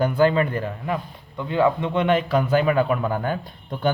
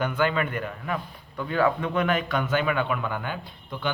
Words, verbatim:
Consignment दे रहा है ना, तो फिर अपने को ना एक कंसाइनमेंट अकाउंट बनाना है। तो